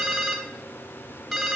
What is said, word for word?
(no speech)